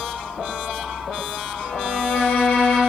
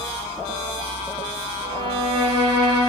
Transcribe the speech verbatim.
(no speech)